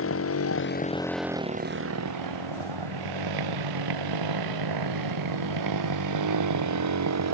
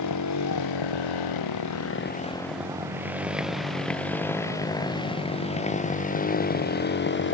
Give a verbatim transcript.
(no speech)